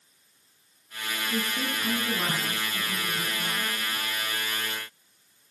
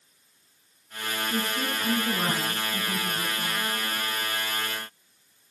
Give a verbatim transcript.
He stood under the rise and entered his wife.